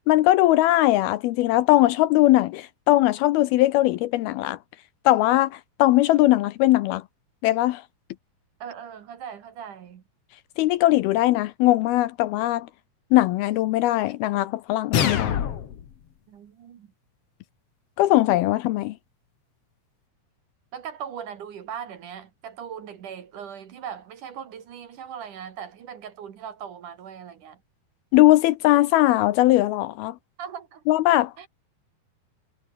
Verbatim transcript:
มันก็ดูได้อะจริงๆแล้วตองอะชอบดูหนังตองอะชอบดูซีรีส์เกาหลีที่เป็นหนังรักแต่ว่าตองไม่ชอบดูหนังรักที่เป็นหนังรักได้ปะเออเออเข้าใจเข้าใจซีรีส์เกาหลีดูได้นะงงมากแต่ว่าหนังอะดูไม่ได้หนังรักกับฝรั่งดูไม่ได้อืมก็สงสัยนะว่าทำไมแล้วการ์ตูนอะดูอยู่บ้านเดี๋ยวนี้การ์ตูนเด็กๆเลยที่แบบไม่ใช่พวกดิสนีย์ไม่ใช่พวกอะไรนะแต่ที่เป็นการ์ตูนที่เราโตมาด้วยอะไรเงี้ย ดูสิจ้าสาวจะเหลือหรอว่าแบบ